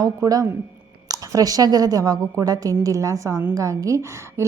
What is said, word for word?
ನಾವು ಕೂಡ ಫ್ರೆಶ್ ಆಗಿರೋದು ಯಾವಾಗೂ ಕೂಡ ತಿಂದಿಲ್ಲ. ಸೊ ಹಂಗಾಗಿ